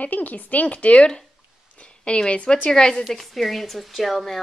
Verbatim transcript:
I think you stink, dude. Anyways, what's your guys' experience with gel nails?